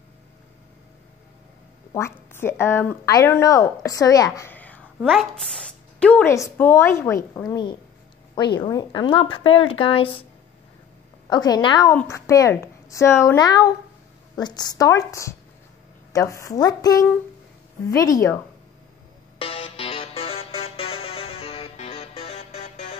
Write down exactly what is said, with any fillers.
What? Um, I don't know. So yeah, let's do this, boy. Wait, let me, wait, let me, I'm not prepared, guys. Okay, now I'm prepared. So now, let's start the flipping video.